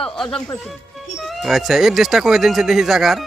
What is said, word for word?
আচ্ছা এই ড্রেসটা কই দিনছে দেখি জাগার